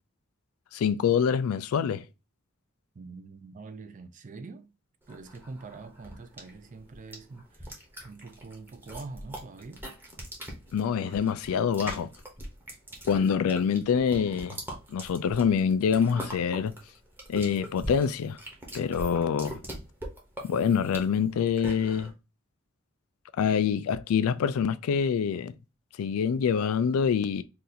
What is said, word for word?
Cinco dólares mensuales. Mm, Oliver, ¿en serio? Pero es que comparado con otros países siempre es un, un poco, un poco bajo, ¿no? Todavía. No, es demasiado bajo. Cuando realmente eh, nosotros también llegamos a ser eh, potencia. Pero bueno, realmente hay aquí las personas que siguen llevando y